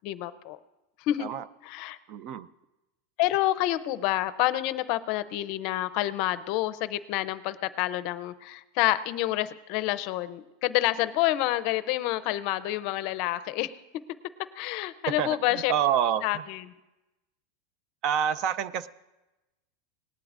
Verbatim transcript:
'Di ba po? Tama, mm. Pero kayo po ba, paano niyo napapanatili na kalmado sa gitna ng pagtatalo ng sa inyong res relasyon? Kadalasan po yung mga ganito yung mga kalmado yung mga lalaki, eh. Ano po ba share niyo po Oo. sa'kin. Ah, sa'kin kas